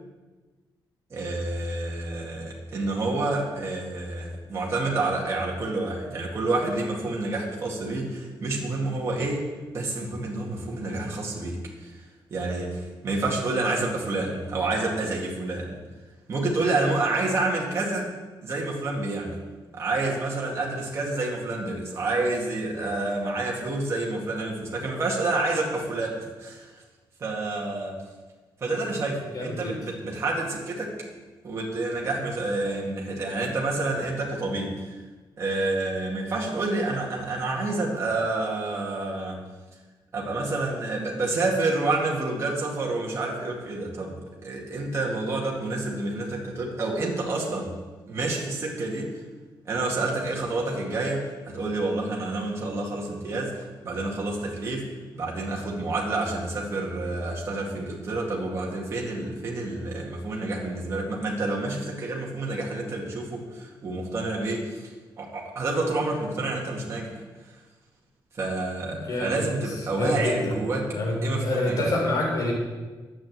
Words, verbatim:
آه، ان هو آه، معتمد على على كل واحد، يعني كل واحد ليه مفهوم النجاح الخاص بيه، مش مهم هو ايه، بس المهم ان هو مفهوم النجاح الخاص بيك. يعني ما ينفعش تقول لي انا عايز ابقى فلان او عايز ابقى زي فلان. ممكن تقول لي انا عايز اعمل كذا زي ما فلان بيعمل، عايز مثلا ادرس كذا زي ما فلان درس، عايز آه، معايا فلوس زي ما فلان عمل فلوس، لكن ما ينفعش تقول انا عايز ابقى فلان. ف فده اللي انا شايفه، انت جامد بت- جدا. بت- بتحدد سكتك والنجاح مش آه، من ناحيتها. يعني انت مثلا انت كطبيب آه، ما ينفعش تقول لي انا انا انا عايز ابقى ابقى مثلا ب- بسافر واعمل فلوجات سفر ومش عارف ايه وكده. طب انت الموضوع ده مناسب لمهنتك كطب، او انت اصلا ماشي في السكه دي؟ انا لو سالتك ايه خطواتك الجايه هتقول لي والله انا ناوي ان شاء الله خلاص امتياز، بعدين اخلص تكليف، بعدين اخد معادله عشان اسافر آه، اشتغل في انجلترا. طب وبعدين فين ال... فين ال- مفهوم النجاح بالنسبه لك؟ ما ما انت لو ماشي في سكه غير مفهوم النجاح اللي انت بتشوفه ومقتنع بيه، هتفضل طول عمرك مقتنع ان انت مش ناجح. ف... جامد، فلازم تبقى واعي جامد جدا، جواك ايه انا مفهوم انا النجاح. متفق معاك مليون